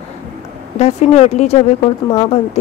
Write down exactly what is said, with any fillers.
definitely जब एक औरत माँ बनती